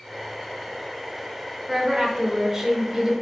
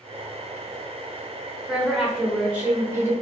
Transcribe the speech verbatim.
Forever afterward, she repeated